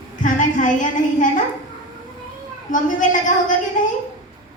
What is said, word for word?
खाना खाए या नहीं, है ना? मम्मी में लगा होगा कि नहीं?